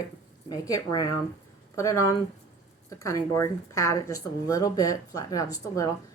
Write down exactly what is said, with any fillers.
make it round, put it on the cutting board, pat it just a little bit, flatten it out just a little,